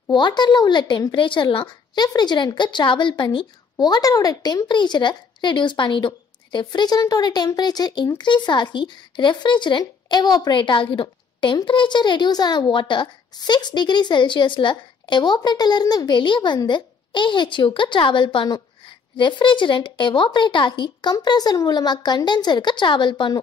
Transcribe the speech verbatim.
வாட்டரில் உள்ள டெம்பரேச்சர்லாம் ரெஃப்ரிஜரண்ட்க்கு ட்ராவல் பண்ணி வாட்டரோட டெம்பரேச்சரை ரெடியூஸ் பண்ணிடும். ரெஃப்ரிஜரண்ட்டோட டெம்பரேச்சர் இன்க்ரீஸ் ஆகி ரெஃப்ரிஜரண்ட் எவாப்ரேட் ஆகிடும். டெம்பரேச்சர் ரெடியூஸ் ஆன வாட்டர் சிக்ஸ் டிகிரி செல்சியஸில் எவாப்ரேட்டிலிருந்து வெளியே வந்து ஏஹெச்யூக்கு ட்ராவல் பண்ணும். ரெஃப்ரிஜரண்ட் எவாப்ரேட் ஆகி கம்ப்ரஸர் மூலமாக கண்டென்சருக்கு ட்ராவல் பண்ணும்.